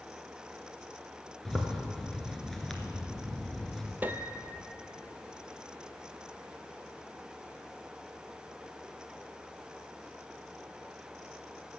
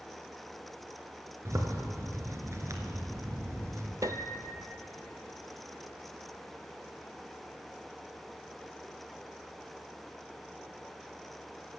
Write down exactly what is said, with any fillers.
(no speech)